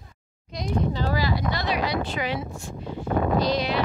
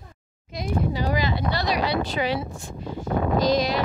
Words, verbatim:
Okay, now we're at another entrance, and